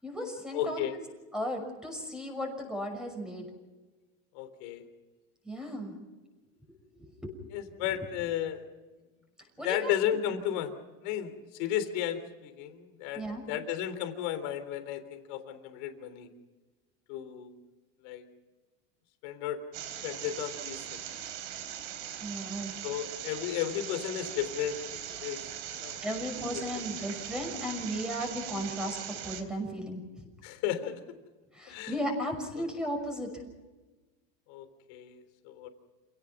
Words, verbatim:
He was sent on Okay. this earth to see what the God has made. Okay. Yeah. Yes, but uh, Would you that doesn't come to my. No, seriously, I'm speaking. Yeah. That that doesn't come to my mind when I think of unlimited money to like spend or spend it on these things. Yeah. So every every person is different. Is uh, Every person is is different, and we are the contrast opposite, I'm feeling. We are absolutely opposite. Okay, so what